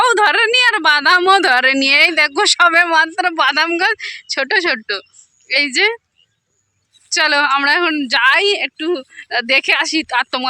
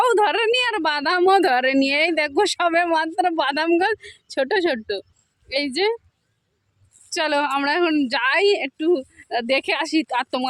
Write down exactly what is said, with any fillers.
ধরেনি আর বাদামও ধরেনি। এই দেখো সবে মাত্র বাদাম গাছ ছোট ছোট। এই যে চলো আমরা এখন যাই একটু দেখে আসি আর তোমার